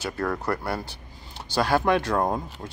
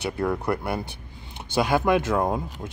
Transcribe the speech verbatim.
up your equipment. So I have my drone, which